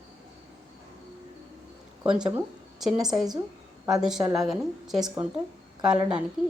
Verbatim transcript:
కొంచెము చిన్న సైజు బాదుషా లాగానే చేసుకుంటే కాలడానికి